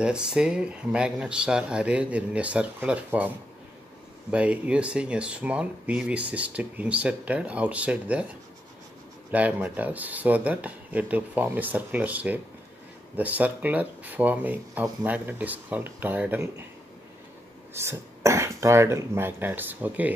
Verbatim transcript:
Say magnets are arranged in a circular form by using a small P V C strip inserted outside the diameter so that it forms a circular shape. The circular forming of magnet is called toroidal toroidal magnets. Okay.